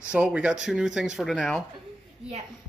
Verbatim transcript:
So we got two new things for the now. Yeah.